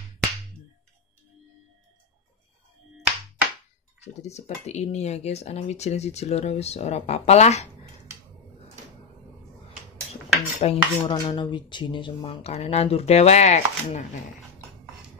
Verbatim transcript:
Jadi seperti ini ya guys, ana wijine siji loro wis ora apa-apa lah. Pengen sing ora ana wijine semangkane nandur dewek. Nah.